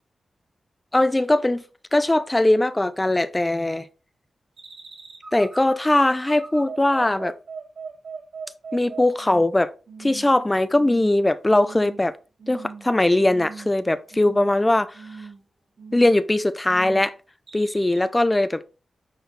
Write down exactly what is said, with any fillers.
เอาจริงๆก็เป็นก็ชอบทะเลมากกว่ากันแหละแต่แต่ก็ถ้าให้พูดว่าแบบมีภูเขาแบบที่ชอบไหมก็มีแบบเราเคยแบบด้วยความสมัยเรียนน่ะเคยแบบฟีลประมาณว่าเรียนอยู่ปีสุดท้ายแล้วปีสี่แล้วก็เลยแบบ